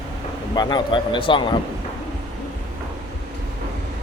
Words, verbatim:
บ้านเฮาถอยขันในซ่องแล้วครับ